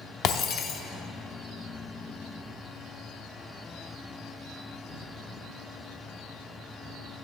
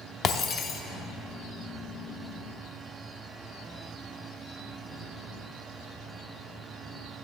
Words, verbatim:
(no speech)